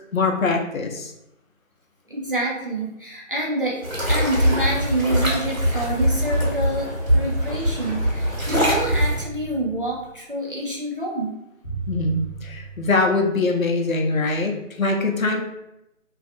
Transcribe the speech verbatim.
More practice. Exactly, and the and imagine using it for historical recreation. You could actually walk through ancient Rome. Mhm. That would be amazing, right? Like a time.